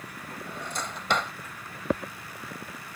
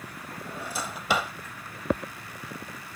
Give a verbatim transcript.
(no speech)